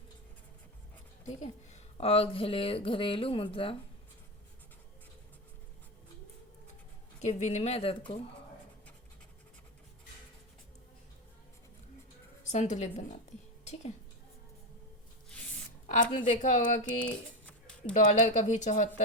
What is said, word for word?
ठीक है। और घरेलू मुद्रा के विनिमय दर को संतुलित बनाती है। ठीक है। आपने देखा होगा कि डॉलर कभी चौहत्तर